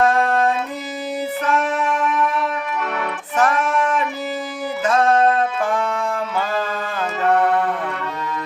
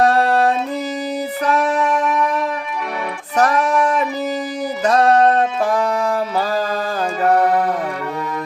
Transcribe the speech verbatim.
(no speech)